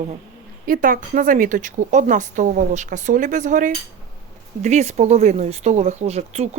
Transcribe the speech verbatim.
І так, на заміточку, одна столова ложка солі без гори, дві з половиною столових ложок цукру,